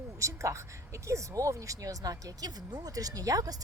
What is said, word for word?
у жінках, які зовнішні ознаки, які внутрішні якості